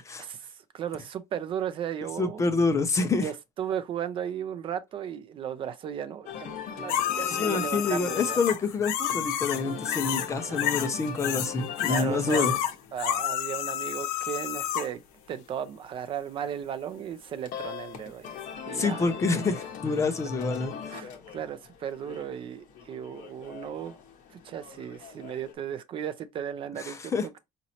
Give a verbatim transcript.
Claro, es súper duro. O sea, Súper yo, duro, sí. yo estuve jugando ahí un rato y los brazos ya no, ya no, no, ya no Sí, puedo imagino, igual. levantarlos Es con ya. lo que juegan fútbol, literalmente. Es en mi caso número cinco algo así. El Claro, o más sea, duro. ah, había un amigo que, no sé, intentó agarrar mal el balón y se le tronó el dedo. Y, y Sí, ya, porque durazo ese balón. claro, súper duro. Y, y u- uno, pucha, si, si medio te descuidas y te da en la nariz, yo creo que